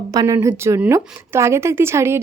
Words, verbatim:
বানানোর জন্য। তো আগে থাকতে ছাড়িয়ে